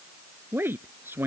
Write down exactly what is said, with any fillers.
Wait